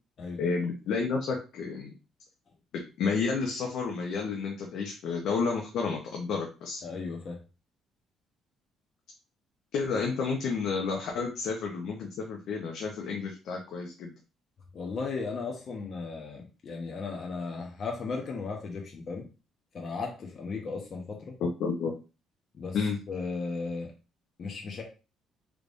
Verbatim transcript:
أيوه. آآ بتلاقي نَفْسك ب ميّال للسفر وميّال لإن أنت تعيش في دولة محترمة تقدّرك بس. أيوه فاهم. كده أنت ممكن لو حابب تسافر ممكن تسافر فين؟ أنا شايف الEnglish بتاعك كويس جدًا. والله أنا أصلًا يعني أنا أنا half American وhalf Egyptian فاهم؟ فأنا قعدت في أمريكا أصلًا فترة. ما شاء الله. بس إمم. مش مش